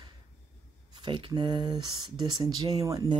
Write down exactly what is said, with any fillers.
fakeness, disingenuousness.